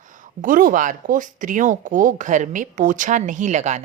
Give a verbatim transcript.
गुरुवार को स्त्रियों को घर में पोछा नहीं लगाना।